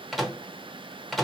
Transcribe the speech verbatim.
(no speech)